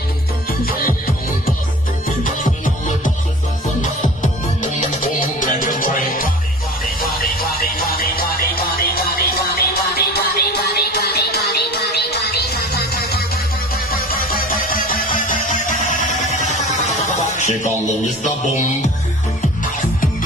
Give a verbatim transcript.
She calling Mister Boom.